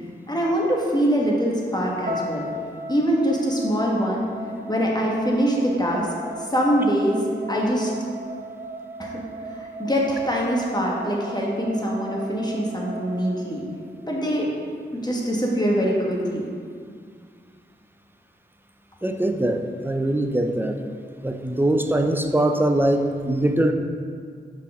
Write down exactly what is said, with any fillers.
And I want to feel a little spark as well, even just a small one. When I I finish the task, some days I just get a tiny spark, like helping someone or finishing something neatly, but they just disappear very quickly. I get that. I really get that. Like those tiny sparks are like little